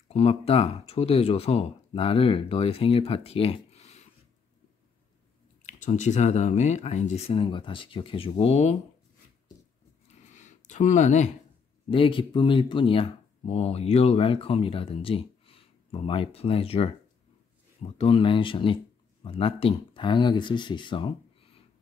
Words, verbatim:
고맙다. 초대해줘서 나를 너의 생일 파티에. 전치사 다음에 아이엔지 쓰는 거 다시 기억해주고. 천만에 내 기쁨일 뿐이야. 뭐 you're welcome 이라든지 뭐 my pleasure, 뭐 don't mention it, 뭐 nothing 다양하게 쓸 수 있어.